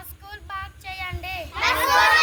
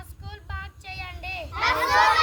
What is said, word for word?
School బాగు చేయండి.